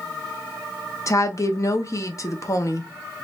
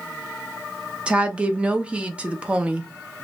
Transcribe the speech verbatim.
Todd gave no heed to the pony.